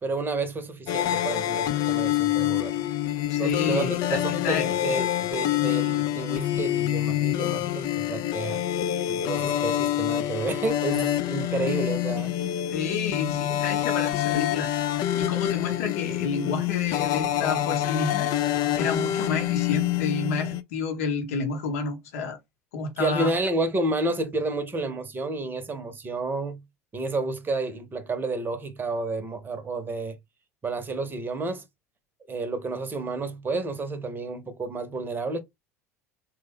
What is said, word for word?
pero una vez fue suficiente para que la cámara se fuera a jugar. Entonces, sí, el asunto de, de, de, de Whisket y de Matilda que se plantea dos especies que nada que ver, es increíble, o sea. Sí, sí, está hecha para esa película. Y cómo demuestra que el lenguaje de, de esta fuerza alienígena era mucho más eficiente y más efectivo que el, que el lenguaje humano, o sea, cómo estaba... Y al final el lenguaje humano se pierde mucho en la emoción, y en esa emoción, y en esa búsqueda implacable de lógica o de, o de balancear los idiomas, eh, lo que nos hace humanos, pues, nos hace también un poco más vulnerables